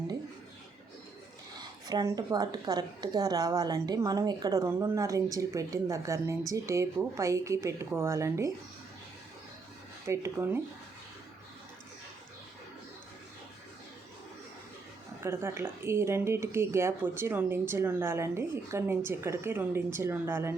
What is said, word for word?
అండి front part కరెక్ట్గా రావాలండి. మనం ఇక్కడ రెండున్నర ఇంచులు పెట్టిన దగ్గర నుంచి టేపు పైకి పెట్టుకోవాలండి. పెట్టుకొని అక్కడికి అట్లా ఈ రెండింటికి గ్యాప్ వచ్చి రెండు ఇంచులు ఉండాలండి. ఇక్కడి నుంచి ఇక్కడికి రెండు ఇంచులు ఉండాలండి.